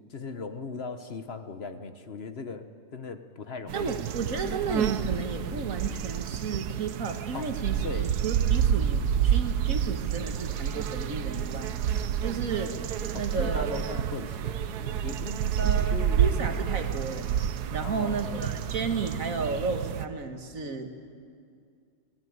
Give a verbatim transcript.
就是融入到西方国家里面去。我觉得这个真的不太容易。但我我觉得他们可能也不完全是 K-pop， 因为其实除了基础以基基础真的是韩国本地人以外，就是那个 Lisa 是泰国人，然后那个 Jennie 还有 Rose 他们是